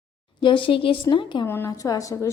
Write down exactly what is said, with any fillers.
জয় শ্রীকৃষ্ণ। কেমন আছো? আশা করি